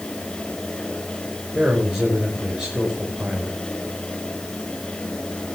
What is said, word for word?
Merrill is evidently a skillful pilot.